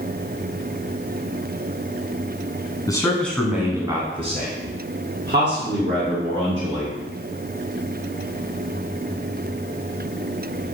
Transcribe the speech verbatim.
The surface remained about the same, possibly rather more undulating.